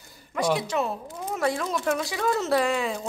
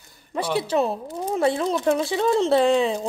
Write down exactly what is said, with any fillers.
맛있겠죠? 어, 나 이런 거 별로 싫어하는데